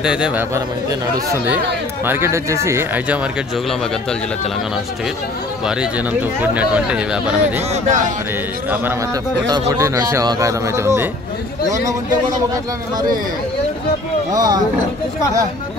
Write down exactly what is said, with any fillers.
అయితే వ్యాపారం అయితే నడుస్తుంది. మార్కెట్ వచ్చేసి ఐజా మార్కెట్, జోగులాంబ, గద్వాల జిల్లా, తెలంగాణ స్టేట్. భారీ జనంతో కూడినటువంటి వ్యాపారం ఇది. మరి వ్యాపారం అయితే ఫోటో ఫోటో నడిచే అవకాశం అయితే ఉంది.